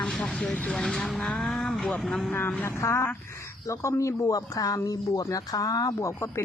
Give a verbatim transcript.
ผักสวยๆงามๆบวบงามๆนะคะแล้วก็มีบวบค่ะมีบวบนะคะบวบก็เป็น